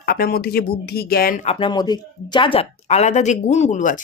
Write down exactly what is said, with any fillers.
আপনার মধ্যে যে বুদ্ধি জ্ঞান, আপনার মধ্যে যা যা আলাদা যে গুণগুলো আছে